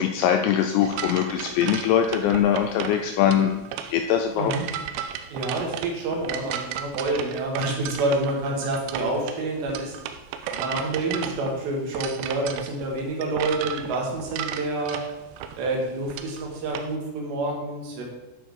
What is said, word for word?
die Zeiten gesucht, wo möglichst wenig Leute dann da unterwegs waren. Geht das überhaupt? Ja, das geht schon, wenn man wollen. Ja. Beispielsweise, man kann sehr früh aufstehen, dann ist am Regelstand schön schon. Ja. Dann sind da weniger Leute, die Gassen sind leer, äh, die Luft ist noch sehr gut früh morgens.